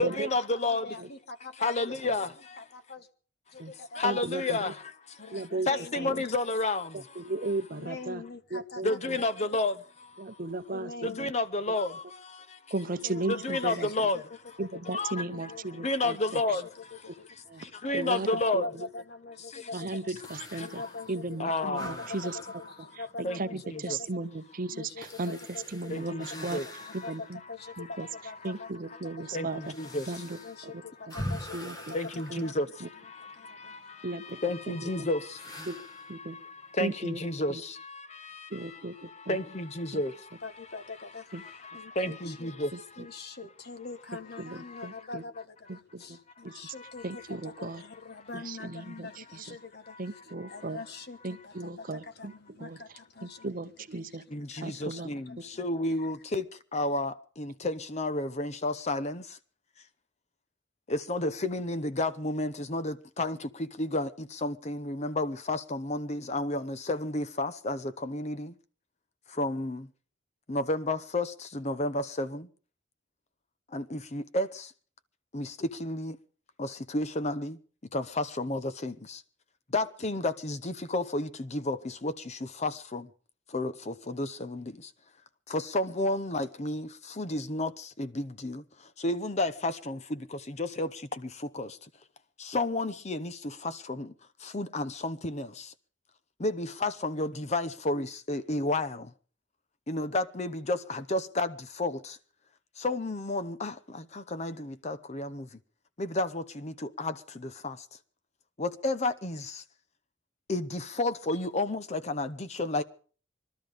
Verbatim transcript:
the doing of the Lord. Hallelujah. Hallelujah. Testimonies all around. The doing of the Lord. The doing of the Lord. Congratulations. The doing of the Lord. In the mighty name of Jesus. Doing of the Lord. Doing of the Lord. one hundred percent in the mighty name of Jesus Christ. I carry the testimony of Jesus and the testimony of His word in the name of Jesus. Thank you, glorious Father. Thank you, Jesus. Thank you, Jesus. Thank you, Jesus. Thank you, Jesus. Thank you, Jesus. Thank you, O God. Bless your name, Lord Jesus. Thank you, O God. Thank you, O God. Thank you, Lord. Thank you, Lord Jesus. In Jesus' name. So we will take our intentional reverential silence. It's not a filling in the gap moment. It's not a time to quickly go and eat something. Remember, we fast on Mondays and we're on a seven-day fast as a community from November first to November seventh. And if you ate mistakenly or situationally, you can fast from other things. That thing that is difficult for you to give up is what you should fast from for, for, for those seven days. For someone like me, food is not a big deal. So even though I fast from food because it just helps you to be focused, someone here needs to fast from food and something else. Maybe fast from your device for a, a while. You know, that maybe just adjust that default. Someone, ah, like, how can I do without Korean movie? Maybe that's what you need to add to the fast. Whatever is a default for you, almost like an addiction, like